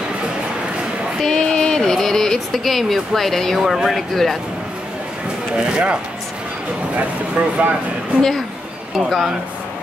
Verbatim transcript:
It's the game you played and you were really good at. There you go. That's the proof I did. Yeah. Oh, nice.